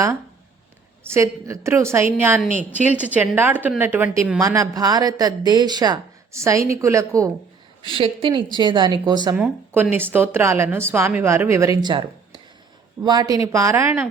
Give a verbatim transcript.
శత్రు సైన్యాన్ని చీల్చి చెండాడుతున్నటువంటి మన భారతదేశ సైనికులకు శక్తినిచ్చేదానికోసము కొన్ని స్తోత్రాలను స్వామివారు వివరించారు. వాటిని పారాయణం